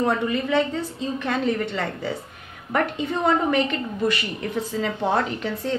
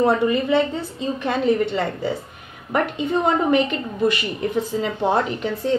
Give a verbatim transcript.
you want to leave like this, you can leave it like this. But if you want to make it bushy, if it's in a pot, you can say